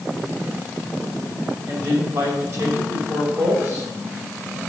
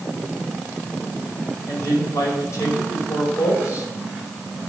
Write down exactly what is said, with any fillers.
Engine light change before pulse.